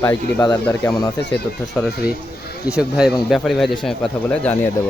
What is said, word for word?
পাইকারি বাজার দর কেমন আছে সেই তথ্য সরাসরি কৃষক ভাই এবং ব্যাপারী ভাইদের সঙ্গে কথা বলে জানিয়ে দেব।